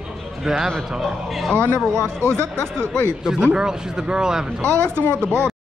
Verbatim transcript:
The Avatar. Oh, I never watched. Oh, is that that's the wait the she's blue the girl? She's the girl Avatar. Oh, that's the one with the ball.